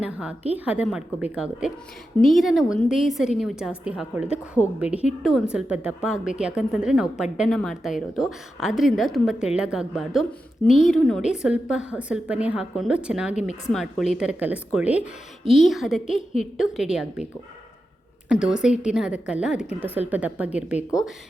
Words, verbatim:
ಹಾಕಿ ಹದ ಮಾಡ್ಕೋಬೇಕಾಗುತ್ತೆ. ನೀರನ್ನು ಒಂದೇ ಸರಿ ನೀವು ಜಾಸ್ತಿ ಹಾಕೊಳ್ಳೋದಕ್ಕೆ ಹೋಗಬೇಡಿ. ಹಿಟ್ಟು ಒಂದು ಸ್ವಲ್ಪ ದಪ್ಪ ಆಗಬೇಕು, ಯಾಕಂತಂದರೆ ನಾವು ಪಡ್ಡನ್ನು ಮಾಡ್ತಾ ಇರೋದು, ಆದ್ದರಿಂದ ತುಂಬ ತೆಳ್ಳಗಾಗಬಾರ್ದು. ನೀರು ನೋಡಿ ಸ್ವಲ್ಪ ಸ್ವಲ್ಪನೇ ಹಾಕ್ಕೊಂಡು ಚೆನ್ನಾಗಿ ಮಿಕ್ಸ್ ಮಾಡ್ಕೊಳ್ಳಿ, ಈ ಥರ ಕಲಿಸ್ಕೊಳ್ಳಿ. ಈ ಹದಕ್ಕೆ ಹಿಟ್ಟು ರೆಡಿ ಆಗಬೇಕು. ದೋಸೆ ಹಿಟ್ಟಿನ ಅದಕ್ಕಲ್ಲ, ಅದಕ್ಕಿಂತ ಸ್ವಲ್ಪ ದಪ್ಪಗಿರಬೇಕು.